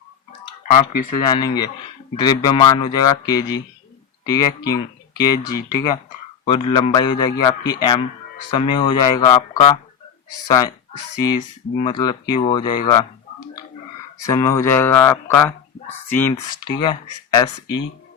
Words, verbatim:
आप किससे जानेंगे, द्रव्यमान हो जाएगा केजी, ठीक है, किंग केजी, ठीक है, और लंबाई हो जाएगी आपकी एम, समय हो जाएगा आपका सी, मतलब कि वो हो जाएगा समय हो जाएगा आपका सीन्स, ठीक है, एस ई